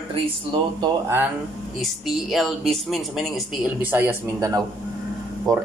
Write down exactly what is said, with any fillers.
Trisloto and S T L Bismin, so meaning S T L Visayas Mindanao.